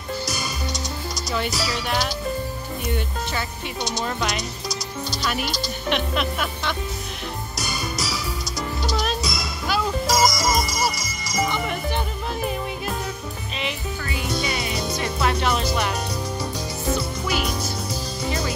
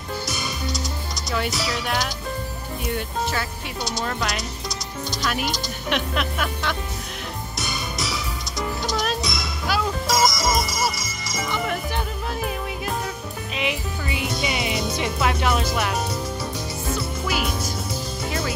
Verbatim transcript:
You always hear that? You attract people more by honey. Come on. Oh, almost out of money. We get the eight free games. We have five dollars left.